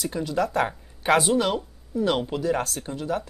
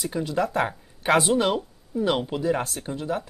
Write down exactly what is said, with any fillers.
se candidatar. Caso não, não poderá se candidatar.